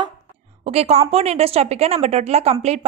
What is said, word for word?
okay, compound interest டாப்பிக்கை நம்ம டோட்டலாக கம்ப்ளீட்